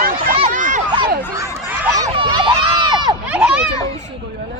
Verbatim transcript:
这个东西我原来